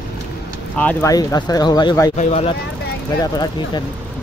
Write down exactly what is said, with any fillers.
आज भाई रास्ते हो गई वाईफाई वाला लगा पड़ा ठीक है,